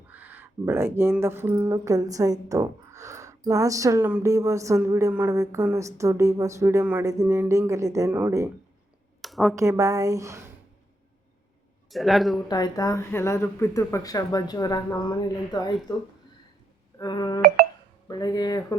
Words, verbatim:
ಬೆಳಗ್ಗೆಯಿಂದ ಫುಲ್ಲು ಕೆಲಸ ಇತ್ತು. ಲಾಸ್ಟಲ್ಲಿ ನಮ್ಮ ಡಿ ಬಾಸ್ ಒಂದು ವೀಡಿಯೋ ಮಾಡಬೇಕು ಅನ್ನಿಸ್ತು. ಡಿ ಬಾಸ್ ವೀಡಿಯೋ ಮಾಡಿದ್ದೀನಿ, ಎಂಡಿಂಗಲ್ಲಿದೆ ನೋಡಿ. Okay bye. ಎಲ್ಲರದು ಊಟ ಆಯಿತಾ? ಎಲ್ಲರೂ ಪಿತೃಪಕ್ಷ ಹಬ್ಬ ಜೋರ. ನಮ್ಮ ಮನೇಲಂತೂ ಆಯಿತು. ಬೆಳಗ್ಗೆ ಫುಲ್